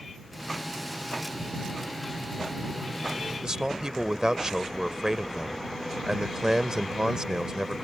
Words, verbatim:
The small people without shells were afraid of them, and the clams and pond snails never